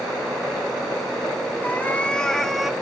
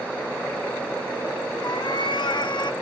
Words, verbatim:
(no speech)